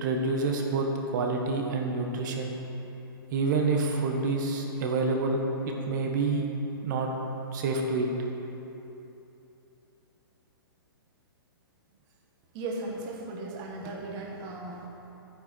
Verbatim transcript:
reduces both quality and nutrition. Even if food is available, it may be not safe to eat. Yes, unsafe food is another hidden uh,